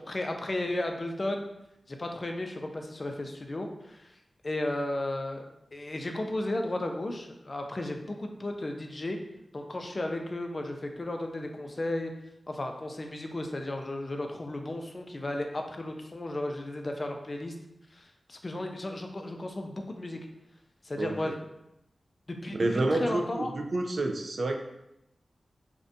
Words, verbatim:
Après, après, il y a eu Ableton, j'ai pas trop aimé, je suis repassé sur F L Studio. Et, euh, et j'ai composé à droite à gauche. Après, j'ai beaucoup de potes D J, donc quand je suis avec eux, moi je fais que leur donner des conseils, enfin conseils musicaux, c'est-à-dire je, je leur trouve le bon son qui va aller après l'autre son, je, je les aide à faire leur playlist. Parce que j'en, je, je, je consomme beaucoup de musique. C'est-à-dire, ouais. moi, depuis, depuis très longtemps. Du coup, c'est, c'est vrai que